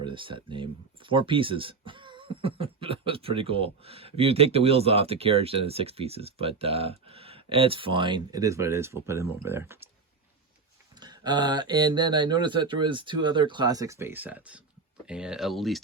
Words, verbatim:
the set name. Four pieces. That was pretty cool. If you take the wheels off the carriage, then it's six pieces. But uh, it's fine. It is what it is. We'll put him over there. Uh, and then I noticed that there was two other classic space sets. And at least